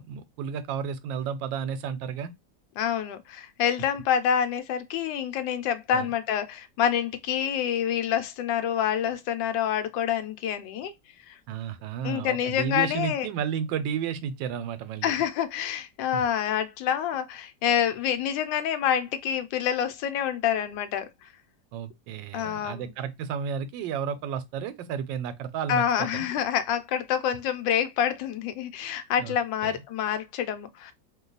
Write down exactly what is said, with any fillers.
ము ఫుల్‌గా కవర్ చేసుకొని ఎళ్దాం పదా అనేసి అంటారుగా? అవును. ఎళ్దాం పదా అనేసరికి ఇంక నేను చెప్తా ఆ! అనమాట. మన ఇంటికి వీళ్ళొస్తున్నారు, వాళ్ళొస్తున్నారు ఆడుకోవడానికి అని. ఆహా! ఇంక ఒక నిజంగానే డీవియేషన్ ఇచ్చి మళ్ళీ ఇంకో డీవియేషన్ ఇచ్చారనమాట మళ్ళీ. ఆ! హ్మ్. అట్లా ఆహ్, వి నిజంగానే మా ఇంటికి పిల్లలొస్తూనే ఉంటారనమాట. ఓకే. అదే ఆ! కరెక్ట్ సమయానికి ఎవరో ఒకళ్ళొస్తారు. ఇక సరిపోయింది. అక్కడితో ఆళ్ళు ఆ! మర్చిపోతారు. అక్కడితో కొంచెం బ్రేక్ పడుతుంది. అట్లా ఓకే. మార్ మార్చడము.